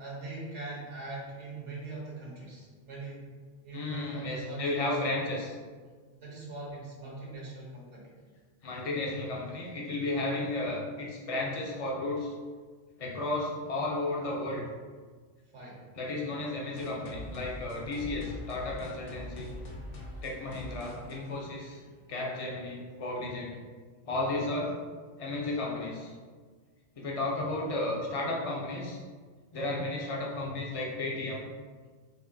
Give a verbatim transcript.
and they can act in many of the countries, many in many Mm, of the yes, they will have countries. branches. That is what it's multinational company. Multinational company. It will be having uh, its branches for routes across all over the world. Fine. That is known as M N C company like uh, T C S, Tata Consultancy, Tech Mahindra, Infosys, Capgemini, Cognizant. All these are M N C companies. If I talk about uh, startup companies, there are many startup companies like Paytm,